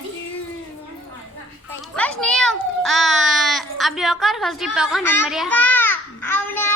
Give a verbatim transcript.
bus நீ அப்படி உட்காரு ஃபர்ஸ்ட் இப்போ உட்காந்து மாதிரியா